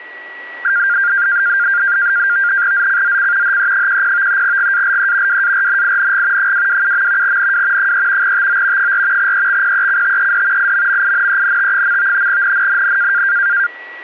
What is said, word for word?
(no speech)